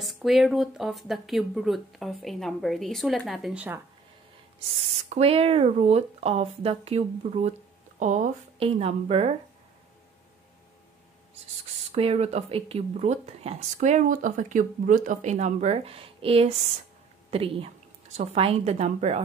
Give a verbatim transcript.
square root of the cube root of a number. Di isulat natin siya. Square root of the cube root of a number. Square root of a cube root. Yan. Square root of a cube root of a number is three. So find the number